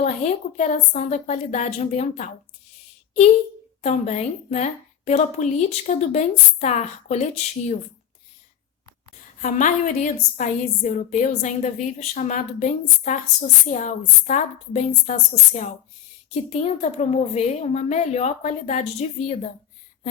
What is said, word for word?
pela recuperação da qualidade ambiental. E também, né, pela política do bem-estar coletivo. A maioria dos países europeus ainda vive o chamado bem-estar social, estado do bem-estar social, que tenta promover uma melhor qualidade de vida.